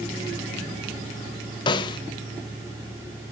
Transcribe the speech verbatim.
(no speech)